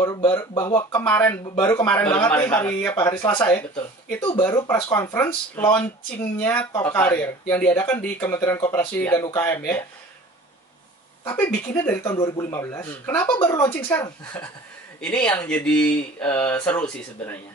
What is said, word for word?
baru, baru bahwa kemarin baru kemarin baru banget kemarin nih hari banget. apa hari Selasa ya. Betul. Itu baru press conference hmm. launchingnya Top, Top Career yang diadakan di Kementerian Koperasi ya. dan U K M ya. ya. Tapi bikinnya dari tahun dua ribu lima belas. Hmm. Kenapa baru launching sekarang? Ini yang jadi uh, seru sih sebenarnya.